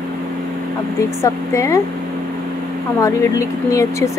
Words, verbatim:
आप देख सकते हैं हमारी इडली कितनी अच्छे से